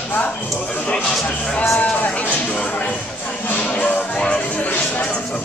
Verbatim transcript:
Uh,